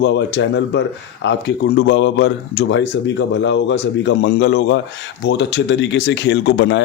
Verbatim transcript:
बाबा channel पर, आपके कुंडू बाबा पर, जो भाई सभी का भला होगा, सभी का मंगल होगा। बहुत अच्छे तरीके से खेल को बनाया